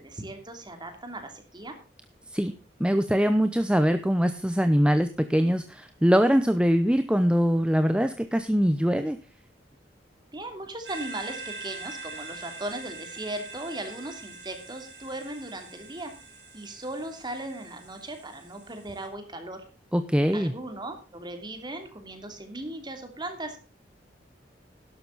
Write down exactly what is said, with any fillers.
desierto se adaptan a la sequía? Sí, me gustaría mucho saber cómo estos animales pequeños logran sobrevivir cuando la verdad es que casi ni llueve. Bien, muchos animales pequeños, como los ratones del desierto y algunos insectos, duermen durante el día y solo salen en la noche para no perder agua y calor. Ok. Algunos sobreviven comiendo semillas o plantas.